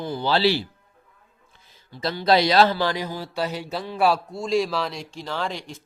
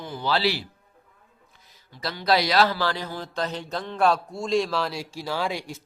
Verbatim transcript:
वाली। गंगा याह माने होता है गंगा कूले माने किनारे